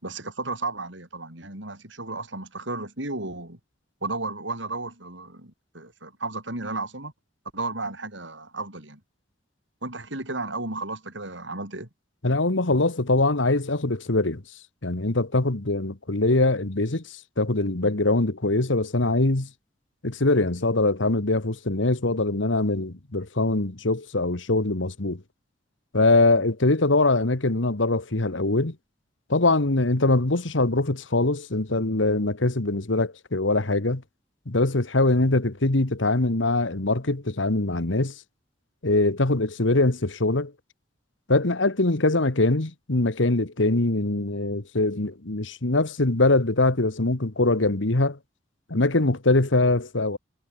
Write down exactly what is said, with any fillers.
بس كانت فتره صعبه عليا طبعا، يعني ان انا اسيب شغل اصلا مستقر فيه و... وادور وانزل ادور في في محافظه ثانيه غير العاصمه، ادور بقى على حاجه افضل يعني. وانت احكي لي كده عن اول ما خلصت كده عملت ايه؟ انا اول ما خلصت طبعا عايز اخد اكسبيرينس، يعني انت بتاخد من الكليه البيزكس، بتاخد الباك جراوند كويسه، بس انا عايز اكسبيرينس اقدر اتعامل بيها في وسط الناس، واقدر ان انا اعمل بيرفورمانس جوبز او الشغل مظبوط. فابتديت ادور على اماكن ان انا اتدرب فيها الاول. طبعا انت ما بتبصش على البروفيتس خالص، انت المكاسب بالنسبه لك ولا حاجه، انت بس بتحاول ان انت تبتدي تتعامل مع الماركت، تتعامل مع الناس، اه، تاخد اكسبيرينس في شغلك. فاتنقلت من كذا مكان، من مكان للتاني، من اه، في مش نفس البلد بتاعتي بس ممكن قرى جنبيها، اماكن مختلفه في